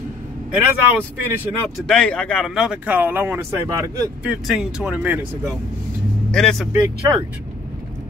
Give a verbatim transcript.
And as I was finishing up today, I got another call, I want to say about a good fifteen, twenty minutes ago. And it's a big church.